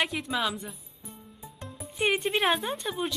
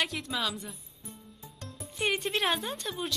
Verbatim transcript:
Merak etme Hamza. Ferit'i birazdan taburcu